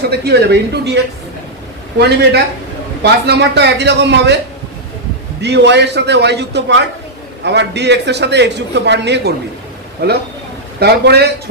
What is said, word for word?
সাথে কি হয়ে যাবে ইনটু ডিএক্স করে নিবে এটা। পাঁচ নাম্বারটা একই রকম ভাবে ডি ওয়াই এর সাথে ওয়াই যুক্ত পার্ট আবার ডি এক্স এর সাথে এক্স যুক্ত পার্ট নিয়ে করবি হলো। তারপরে